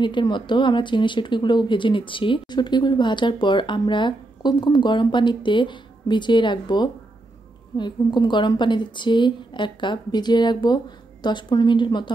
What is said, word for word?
মিনিটের মতো আমরা চিংড়ি শুটকিগুলো ভেজে নিচ্ছি। শুটকিগুলো ভাজার পর আমরা কুমকুম গরম পানিতে ভিজিয়ে রাখবো। কুমকুম গরম পানি দিচ্ছি এক কাপ, ভিজিয়ে রাখবো দশ পনেরো মিনিটের মতো।